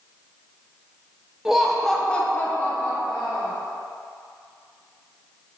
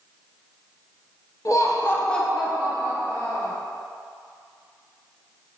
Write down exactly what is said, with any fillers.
(no speech)